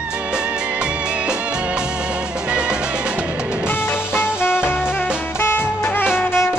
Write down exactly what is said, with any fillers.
(no speech)